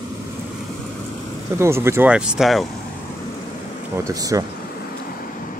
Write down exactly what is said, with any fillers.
Это должен быть лайфстайл. Вот и все.